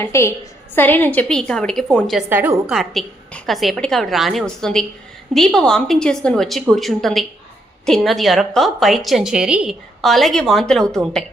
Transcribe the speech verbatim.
అంటే సరేనని చెప్పి ఇక ఆవిడికి ఫోన్ చేస్తాడు కార్తీక్. కాసేపటికి ఆవిడ రానే వస్తుంది. దీప వామిటింగ్ చేసుకుని వచ్చి కూర్చుంటుంది. తిన్నది అరక్క పైత్యం చేరి అలాగే వాంతులు అవుతూ ఉంటాయి.